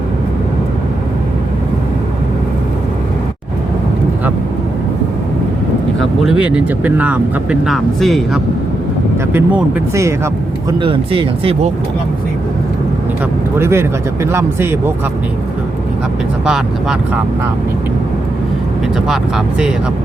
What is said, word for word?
ครับนี่ครับบริเวณนี้จะเป็นน้ำครับเป็นน้ำซี่ครับจะเป็นมูลเป็นซี่ครับคนเดินซี่อย่างซี่บกลำซี่นี่ครับบริเวณก็จะเป็นลำซี่บกครับนี่นี่ครับเป็นสะพานสะพานข้ามน้ำนี่เป็นเป็นสะพานข้ามซี่ครับ